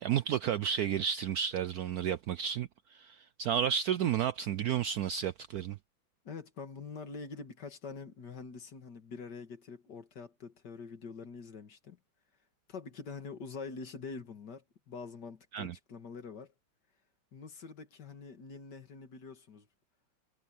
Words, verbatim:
Ya mutlaka bir şey geliştirmişlerdir onları yapmak için. Sen araştırdın mı? Ne yaptın? Biliyor musun nasıl yaptıklarını? Evet, ben bunlarla ilgili birkaç tane mühendisin hani bir araya getirip ortaya attığı teori videolarını izlemiştim. Tabii ki de hani uzaylı işi değil bunlar. Bazı mantıklı Yani açıklamaları var. Mısır'daki hani Nil Nehri'ni biliyorsunuz.